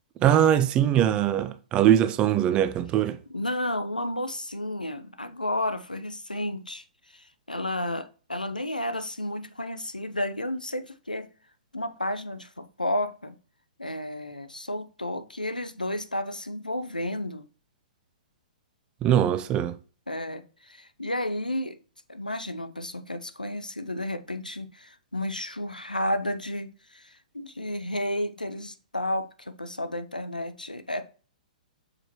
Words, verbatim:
Ah, sim, a, a Luísa Sonza, né, a cantora? Não, uma mocinha, agora, foi recente. Ela, ela nem era assim muito conhecida, e eu não sei por quê. Uma página de fofoca eh, soltou que eles dois estavam se envolvendo. Nossa, eh, e aí, imagina uma pessoa que é desconhecida, de repente, uma enxurrada de, de haters e tal, porque o pessoal da internet é